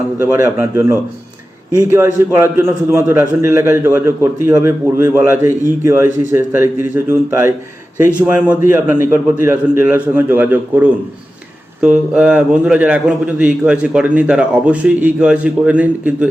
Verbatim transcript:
হতে পারে আপনার জন্য। ই কেওয়াইসি করার জন্য শুধুমাত্র রেশন ডিলারের কাছে যোগাযোগ করতেই হবে। পূর্বেই বলা আছে ই কেওয়াইসি শেষ তারিখ তিরিশে জুন, তাই সেই সময়ের মধ্যেই আপনার নিকটবর্তী রেশন ডিলারের সঙ্গে যোগাযোগ করুন। তো বন্ধুরা, যারা এখনও পর্যন্ত ই কেওয়াইসি করেননি তারা অবশ্যই ই কেওয়াইসি করে নিন, কিন্তু